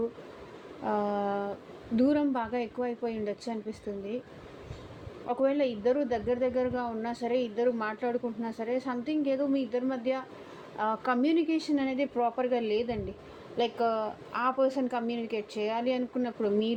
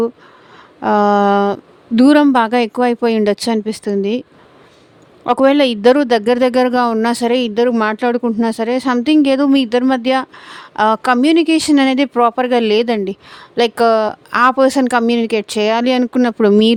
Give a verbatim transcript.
ఆహ్, దూరం బాగా ఎక్కువైపోయి ఉండొచ్చు అనిపిస్తుంది. ఒకవేళ ఇద్దరు దగ్గర దగ్గరగా ఉన్నా సరే, ఇద్దరు మాట్లాడుకుంటున్నా సరే, సంథింగ్ ఏదో మీ ఇద్దరి మధ్య ఆహ్, కమ్యూనికేషన్ అనేది ప్రాపర్‌గా లేదండి. లైక్ ఆ పర్సన్ కమ్యూనికేట్ చేయాలి అనుకున్నప్పుడు మీరు